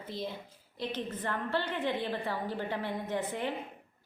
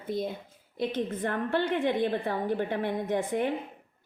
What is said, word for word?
है। एक एग्ज़ाम्पल के ज़रिए बताऊंगी बेटा। मैंने जैसे